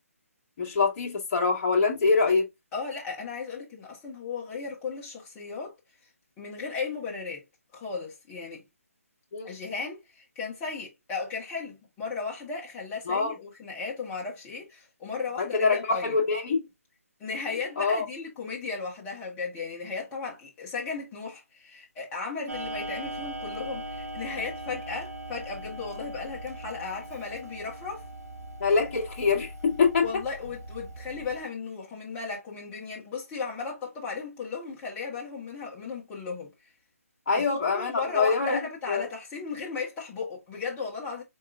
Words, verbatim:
مش لطيف الصراحة، والّا أنتِ إيه رأيِك؟ آه لأ، أنا عايزة أقول لِك إن أصلًا هو غيّر كل الشخصيات من غير أي مبررات خالص، يعني إمم. جيهان كان سيء أو كان حلو، مرّة واحدة خلّاه سيء آه. وخناقات وما أعرفش إيه، ومرّة بعد واحدة كده رجع رجّعه حلو طيب. تاني؟ نهايات بقى آه. دي اللي كوميديا لوحدها بجد، يعني نهايات طبعًا ي سجنت نوح، آآ عملت اللي ما يتعمل فيهم كلّهم، نهايات فجأة، فجأة بجد والله بقى لها كام حلقة عارفة ملاك بيرفرف؟ ملاك الخير. والله وت وتخلّي بالها من نوح ومن ملك ومن بنيام بُصّي عمّالة تطبطب عليهم كلّهم ومخلية بالهم منها منهم كلّهم، أيوه وكلّهم بأمانة مرّة واحدة اتغيّرت قلبت على تحسين من غير ما يفتح بُقُّه، بجد والله العظيم